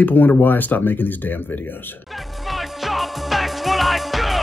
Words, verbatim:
People wonder why I stopped making these damn videos.